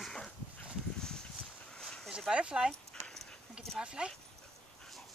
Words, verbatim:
There's a butterfly. Look at the butterfly.